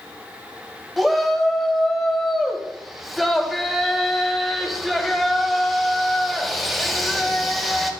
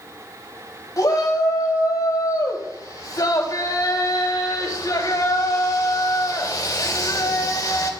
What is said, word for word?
Woo! Selfie sugar!